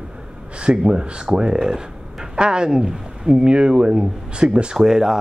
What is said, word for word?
sigma squared. And mu and sigma squared are